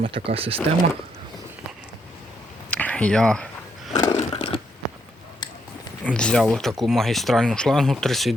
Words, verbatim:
Така система. Я взяв таку магістральну шлангу тридцять